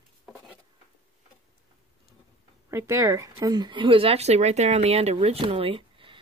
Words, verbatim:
right there, and it was actually right there on the end originally.